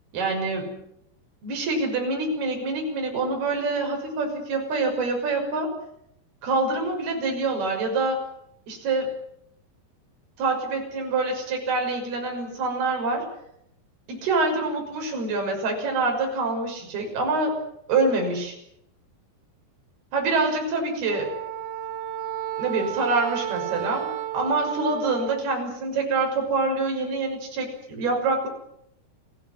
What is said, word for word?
Yani bir şekilde minik minik minik minik onu böyle hafif hafif yapa yapa yapa yapa kaldırımı bile deliyorlar. Ya da işte takip ettiğim böyle çiçeklerle ilgilenen insanlar var. İki aydır unutmuşum diyor mesela, kenarda kalmış çiçek ama ölmemiş. Ha birazcık tabii ki ne bileyim sararmış mesela. Ama suladığında kendisini tekrar toparlıyor. Yeni yeni çiçek, yaprak